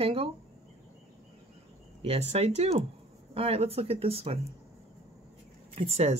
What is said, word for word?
rectangle? Yes, I do. All right, let's look at this one. It says,